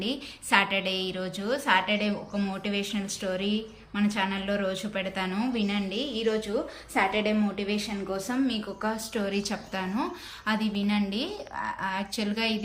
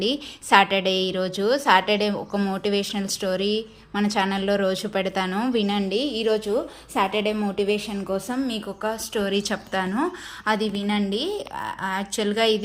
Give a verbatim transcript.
Saturday ఈరోజు Saturday ఒక motivational story మన ఛానల్లో రోజు పెడతాను, వినండి. ఈరోజు సాటర్డే మోటివేషన్ కోసం మీకు ఒక స్టోరీ చెప్తాను, అది వినండి. యాక్చువల్గా ఇది